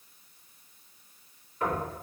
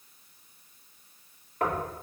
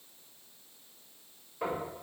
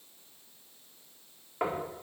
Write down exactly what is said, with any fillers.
(no speech)